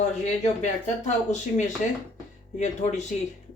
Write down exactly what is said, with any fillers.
और ये जो बैटर था उसी में से ये थोड़ी सी